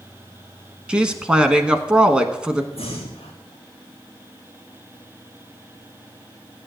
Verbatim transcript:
She's planning a frolic for the